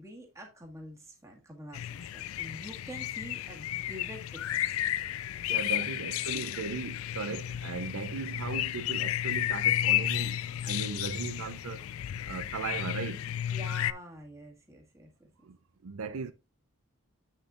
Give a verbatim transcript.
Be a Kamal's fan, Kamal Haasan's fan. You can see a direct difference. Yeah, that is actually very correct, and that is how people actually started following him. I mean, Rajinikanth sir, uh, Talaiva, right? Yeah, yes, yes, yes, yes. That is